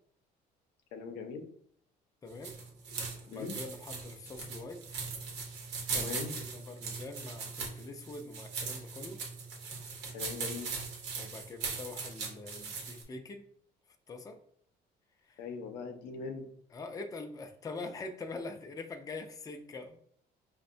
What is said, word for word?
كلام جميل. تمام. بعد كده بحضر الصوص الوايت. تمام. البرمجان مع الفلفل الاسود ومع الكلام ده كله. كلام جميل. وبعد كده بشوح البيف بيكن في الطاسه. ايوه بقى اديني منه. اه اتقل انت بقى الحته بقى اللي هتقرفك جايه في السكه.